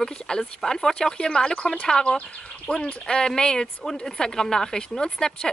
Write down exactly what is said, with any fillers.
wirklich alles. Ich beantworte ja auch hier immer alle Kommentare und äh, Mails und Instagram-Nachrichten und Snapchat